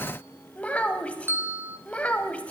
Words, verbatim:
Mouse. Mouse.